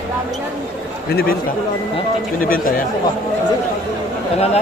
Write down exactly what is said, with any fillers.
Binibenta? Ha? Binibenta yan?